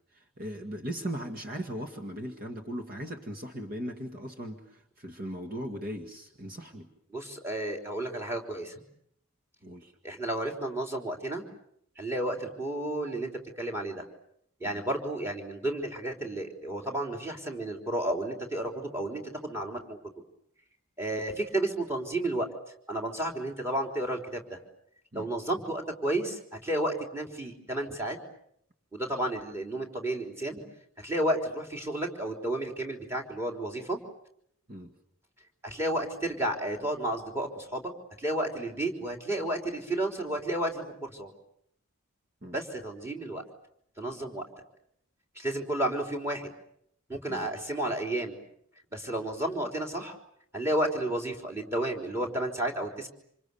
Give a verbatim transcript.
آه، ب- لسه مع مش عارف اوفق ما بين الكلام ده كله، فعايزك تنصحني بما انك انت اصلا في في الموضوع ودايس، انصحني. بص، آه هقول لك على حاجه كويسه. قول. احنا لو عرفنا ننظم وقتنا هنلاقي وقت لكل اللي انت بتتكلم عليه ده. يعني برضو يعني من ضمن الحاجات اللي هو طبعا ما فيش احسن من القراءه، او ان انت تقرا كتب، او ان انت تاخد معلومات من كتب. آه في كتاب اسمه تنظيم الوقت، انا بنصحك ان انت طبعا تقرا الكتاب ده. لو مم. نظمت وقتك كويس هتلاقي وقت تنام فيه ثماني ساعات، وده طبعا ال- النوم الطبيعي للانسان. هتلاقي وقت تروح فيه شغلك او الدوام الكامل بتاعك اللي هو الوظيفه. مم. هتلاقي وقت ترجع آه، تقعد مع اصدقائك واصحابك. هتلاقي وقت للبيت، وهتلاقي وقت للفريلانسر، وهتلاقي وقت تاخد كورسات. مم. بس تنظيم الوقت، تنظم وقتك. مش لازم كله اعمله في يوم واحد، ممكن مم. اقسمه على ايام. بس لو نظمنا وقتنا صح هنلاقي وقت للوظيفه، للدوام اللي هو الثمان ساعات او التسع